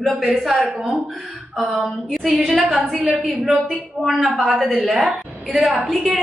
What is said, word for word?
இவ்ளோ பெருசா இருக்கும். யூசுவலா கன்சீலருக்கு இவ்ளோ திக் ஒன் நான் பார்த்தது இல்ல. இதோட அப்ளிகேட்